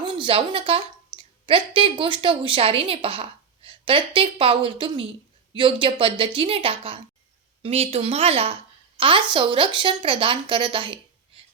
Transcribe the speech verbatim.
घाबरून जाऊ नका. प्रत्येक गोष्ट हुशारीने पहा. प्रत्येक पाऊल तुम्ही योग्य पद्धतीने टाका. मी तुम्हाला आज संरक्षण प्रदान करत आहे.